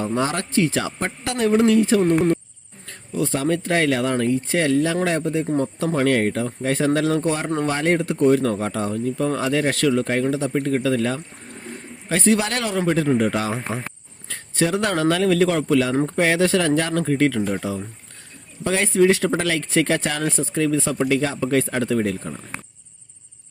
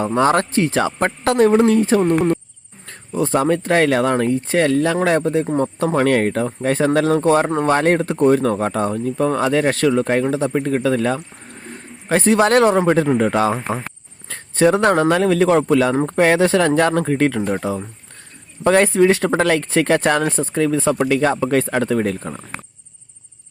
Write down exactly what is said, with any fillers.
നിറച്ച് ഈച്ച. പെട്ടെന്ന് എവിടെ നിന്ന് ഈച്ച വന്നു? ഓ സമയത്തിലായില്ല, അതാണ് ഈച്ച എല്ലാം കൂടെ ആയപ്പോഴത്തേക്ക് മൊത്തം പണിയായിട്ടോ ഗൈസ്. എന്തായാലും നമുക്ക് വേറെ വലയെടുത്ത് കോരി നോക്കാം കേട്ടോ. ഇനിയിപ്പം അതേ രക്ഷയുള്ളൂ, കൈ കൊണ്ട് തപ്പിയിട്ട് കിട്ടുന്നില്ല ഗൈസ്. ഈ വലയിൽ ഒരെണ്ണം പെട്ടിട്ടുണ്ട് കേട്ടോ, ചെറുതാണ് എന്നാലും വലിയ കുഴപ്പമില്ല. നമുക്കിപ്പോൾ ഏകദേശം ഒരു അഞ്ചാറെണ്ണം കിട്ടിയിട്ടുണ്ട് കേട്ടോ. അപ്പോൾ ഗൈസ് വീഡിയോ ഇഷ്ടപ്പെട്ട ലൈക്ക് ചെയ്യുക, ചാനൽ സബ്സ്ക്രൈബ് ചെയ്ത് സപ്പോർട്ട് ചെയ്യുക. അപ്പോൾ ഗൈസ് അടുത്ത വീഡിയോയിൽ കാണാം.